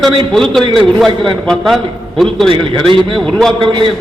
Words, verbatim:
பொதுத்துறைகளை உருவாக்கிறார் என்று பார்த்தால் பொதுத்துறைகள் எதையுமே உருவாக்கவில்லை.